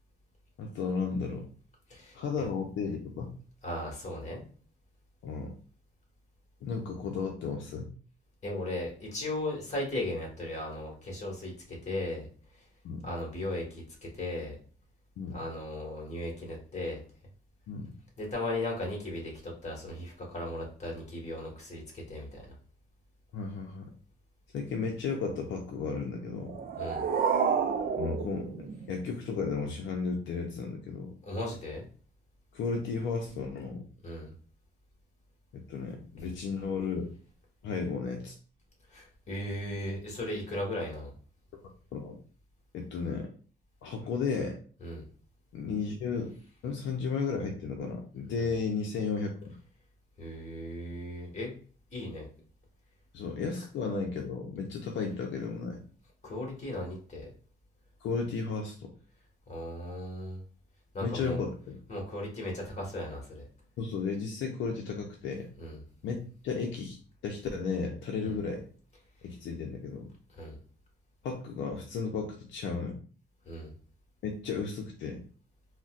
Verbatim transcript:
あとはなんだろう。肌のお手入れとか。ああ、そうね。うん。なんかこだわってます？え、俺、一応最低限やってるよ。あの、化粧水つけて、うん。あの、美容液つけて、うん。あの、乳液塗って、うん。で、たまになんかニキビできとったら、その皮膚科からもらったニキビ用の薬つけてみたいはいはいはい。最近めっちゃ良かったパックがあるんだけど、な。もうこう薬局とかでも市販で売ってるやつなんだけど、うん。マジで。クオリティファーストの、うん。えっとね、レチノール配合のやつ。えー、それいくらぐらいなの？えっとね、箱でうん。にじゅう、さんじゅうまいぐらい入ってるのかな。で、にせんよんひゃく。えー、え、いいね。そう、安くはないけど、めっちゃ高いってわけでもない。クオリティ何って。クオリティファースト。あー、なんめっちゃ良かかもったよ。う、もうクオリティめっちゃ高そうやな、それ。そうそう、で、実際クオリティ高くて、うん。めっちゃ液ひたひたね、垂れるぐらい液ついてんだけど、パックが普通のパックと違うのよ。うん。うん。めっちゃ薄くて、